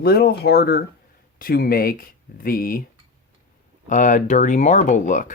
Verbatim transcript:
little harder to make the uh, dirty marble look.